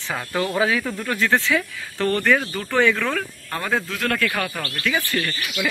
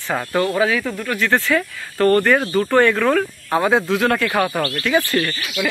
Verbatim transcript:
আচ্ছা, তো ওরা যেহেতু দুটো জিতেছে তো ওদের দুটো এগ রোল আমাদের দুজনাকে খাওয়াতে হবে, ঠিক আছে? মানে